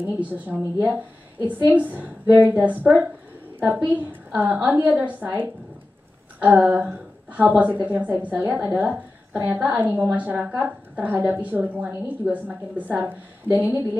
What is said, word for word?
ini di social media. It seems very desperate, tapi uh, on the other side, uh, hal positif yang saya bisa lihat adalah ternyata animo masyarakat terhadap isu lingkungan ini juga semakin besar, dan ini dilihat